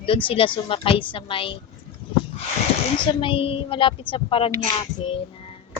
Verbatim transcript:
Doon sila sumakay sa may, doon sa may malapit sa Parañaque na